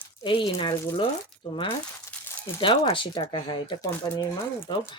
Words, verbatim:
এই ইনারগুলো তোমার এটাও আশি টাকা হয়, এটা কোম্পানির মাল, ওটাও